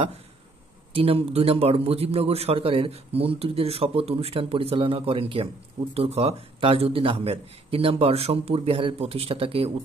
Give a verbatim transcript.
তিন দুই নম্বর মুজিবনগর সরকারের মন্ত্রীদের শপথ অনুষ্ঠান পরিচালনা করেন কে? উত্তর খ তাজউদ্দিন আহমেদ। তিন নম্বর সোমপুর বিহারের প্রতিষ্ঠাতাকে?